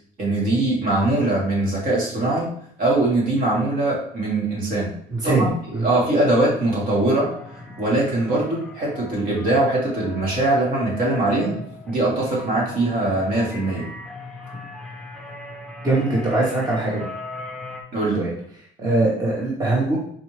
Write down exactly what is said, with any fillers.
إن دي معمولة من ذكاء اصطناعي أو إن دي معمولة من إنسان. طبعا انسان. في- اه في أدوات متطورة، ولكن برضو حتة الإبداع وحتة المشاعر اللي احنا بنتكلم عليها دي أتفق معاك فيها مية في المية. جامد جدا. طب عايز اسالك على حاجه بقى، قول لي. سؤال. آه، آه، هل